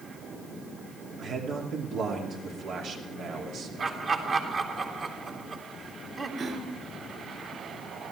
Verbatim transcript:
I had not been blind to the flash of malice.